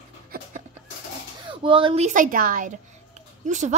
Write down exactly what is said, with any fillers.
Well, at least I died. You survived.